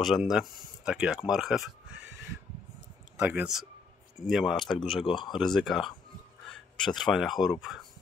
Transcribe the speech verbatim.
korzenne, takie jak marchew. Tak więc nie ma aż tak dużego ryzyka przetrwania chorób